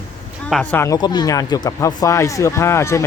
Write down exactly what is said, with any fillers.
ป่าซางเขาก็มีงานเกี่ยวกับผ้าฝ้ายเสื้อผ้าใช่ไหม